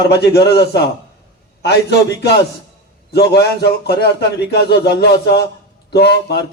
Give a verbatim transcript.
करपाची गरज आसा। आयज जो विकास जो गोंयांत खऱ्या अर्थान विकास जो जाल्लो आसा तो भारतीय